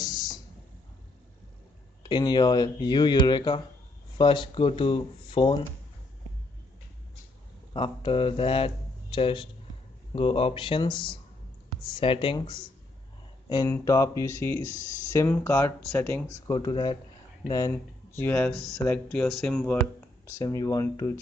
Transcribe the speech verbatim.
in your UEureka. First go to phone. After that just go options, settings. In top you see SIM card settings, go to that. Then you have select your SIM, what SIM you want to